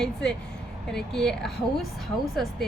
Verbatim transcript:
कारण की house house असते